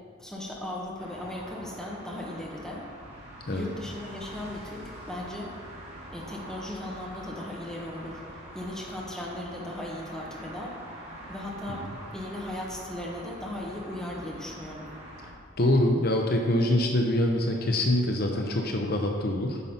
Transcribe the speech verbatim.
Sonuçta Avrupa ve Amerika bizden daha ileride. Evet. Yurt dışında yaşayan bir Türk bence e, teknolojik anlamda da daha ileri olur. Yeni çıkan trendleri de daha iyi takip eder. Ve hatta yeni hayat stillerine de daha iyi uyar diye düşünüyorum. Doğru. Ya o teknolojinin içinde büyüyen insan kesinlikle zaten çok çabuk adapte olur.